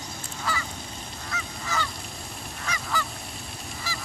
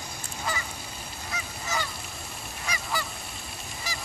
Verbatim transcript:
(no speech)